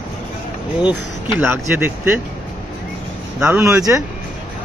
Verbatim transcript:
ওফ কি লাগছে দেখতে, দারুণ হয়েছে।